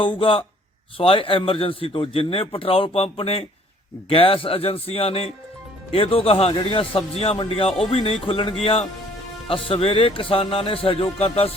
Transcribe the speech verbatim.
ਹੋਊਗਾ ਸਵਾਏ ਐਮਰਜੈਂਸੀ ਤੋਂ। ਜਿੰਨੇ ਪੈਟਰੋਲ ਪੰਪ ਨੇ, ਗੈਸ ਏਜੰਸੀਆਂ ਨੇ, ਇਹ ਤੋਂ ਗਾਹਾਂ ਜਿਹੜੀਆਂ ਸਬਜ਼ੀਆਂ ਮੰਡੀਆਂ ਉਹ ਵੀ ਨਹੀਂ ਖੁੱਲਣਗੀਆਂ। ਸਵੇਰੇ ਕਿਸਾਨਾਂ ਨੇ ਸਹਿਯੋਗ ਕਰਤਾ।